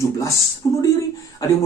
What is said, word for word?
tujuh belas bunuh diri, ada yang